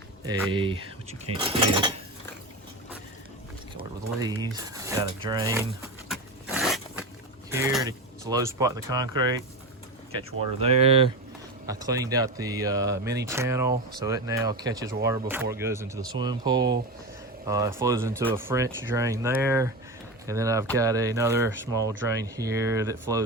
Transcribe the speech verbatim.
a, which you can't see, it's covered with leaves. Got a drain here. It's a low spot in the concrete. Catch water there. I cleaned out the uh, mini channel, so it now catches water before it goes into the swimming pool. Uh, it flows into a French drain there. And then I've got another small drain here that flows